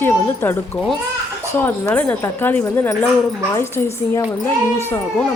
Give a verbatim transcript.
வந்து தடுக்கும். ஸோ அதனால இந்த தக்காளி வந்து நல்ல ஒரு மாய்ஸ்சரைசிங்காக வந்து யூஸ் ஆகும்.